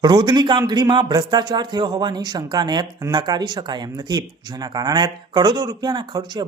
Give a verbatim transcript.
રોદની કામગીરીમાં ભ્રષ્ટાચાર થયો હોવાની શંકાને નકારી શકાય એમ નથી, જેના કારણે કરોડો રૂપિયાના ખર્ચે